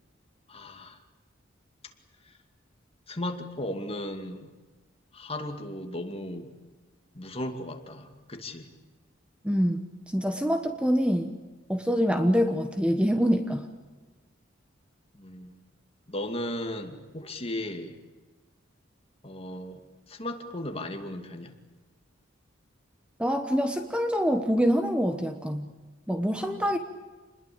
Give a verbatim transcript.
아, 스마트폰 없는 하루도 너무 무서울 것 같다. 그치? 음, 진짜 스마트폰이 없어지면 안 될 것 같아. 얘기해보니까. 음, 너는 혹시 어, 스마트폰을 많이 보는 편이야? 나 그냥 습관적으로 보긴 하는 것 같아, 약간. 막 뭘 한다기보다는